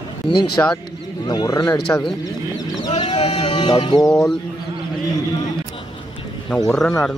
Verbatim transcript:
Inning shot இன்னும் ஒரு run அடித்தா வின். டாட் பால் இன்னும் ஒரு ரன் ஆடணும்.